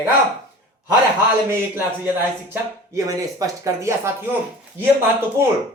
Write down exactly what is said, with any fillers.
हर हाल में एक लाख से ज्यादा है शिक्षक, ये मैंने स्पष्ट कर दिया साथियों। ये महत्वपूर्ण